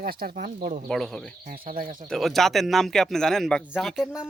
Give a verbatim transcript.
গাছটার পান বড় হবে বড় হবে হ্যাঁ সাদা গাছ। তো জাতের নাম কি আপনি জানেন বা জাতের নাম